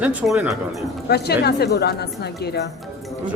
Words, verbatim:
Են չորենական է։ Բայց չեն ասել, որ անասնագեր է։